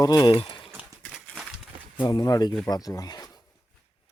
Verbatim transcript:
ஒரு முன்னாடிக்கு பார்த்துலாம்.